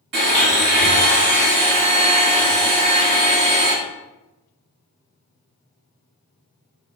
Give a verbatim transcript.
(no speech)